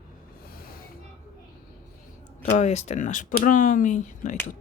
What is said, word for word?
To jest ten nasz promień, no i tu